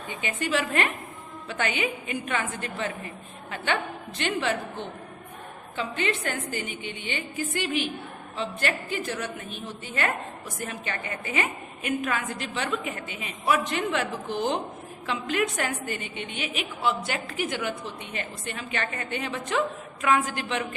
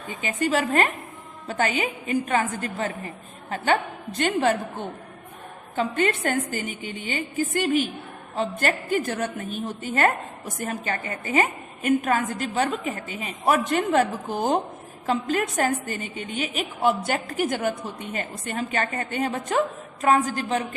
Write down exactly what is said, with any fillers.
ये कैसी वर्ब है बताइए? इंट्रांजिटिव वर्ब है। मतलब जिन वर्ब को कंप्लीट सेंस देने के लिए किसी भी ऑब्जेक्ट की जरूरत नहीं होती है उसे हम क्या कहते हैं? इंट्रांजिटिव वर्ब कहते हैं। और जिन वर्ब को कंप्लीट सेंस देने के लिए एक ऑब्जेक्ट की जरूरत होती है उसे हम क्या कहते हैं बच्चों? Transitive verb.